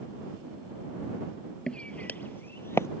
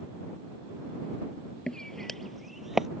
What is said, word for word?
(no speech)